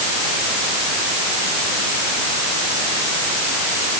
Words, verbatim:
(no speech)